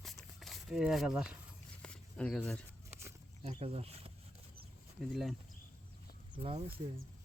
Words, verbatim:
এই এক হাজার এক হাজার এক হাজার এই দিলেন লাভ আছে।